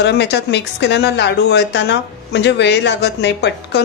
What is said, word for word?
गरम याच्यात मिक्स केल्यानं लाडू वळताना म्हणजे वेळ लागत नाही, पटकन